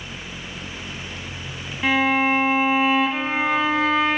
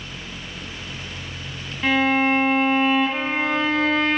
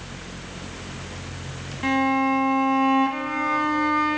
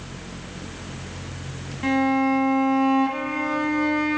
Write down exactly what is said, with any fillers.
(no speech)